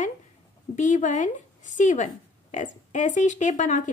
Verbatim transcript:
B one सी one, ऐसे ही step बना के